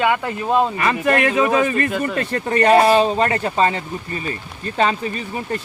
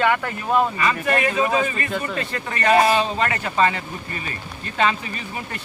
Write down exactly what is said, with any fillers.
आता ही वाहून आमचं हे जवळजवळ वीस गुंठ क्षेत्र या वाड्याच्या पाण्यात गुंतलेलं आहे. इथं आमचं वीस गुंठ